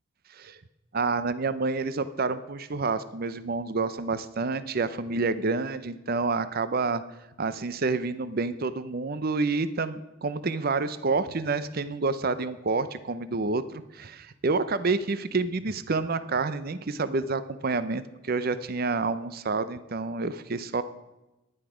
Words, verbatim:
Ah, na minha mãe eles optaram por churrasco. Meus irmãos gostam bastante, a família é grande, então acaba assim servindo bem todo mundo e tam- como tem vários cortes, né? Quem não gostar de um corte come do outro. Eu acabei que fiquei beliscando na carne, nem quis saber dos acompanhamentos, porque eu já tinha almoçado, então eu fiquei só.